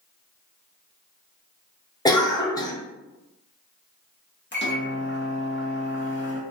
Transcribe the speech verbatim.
(no speech)